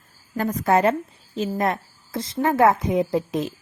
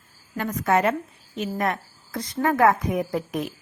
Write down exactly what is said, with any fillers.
നമസ്കാരം. ഇന്ന് കൃഷ്ണഗാഥയെപ്പറ്റി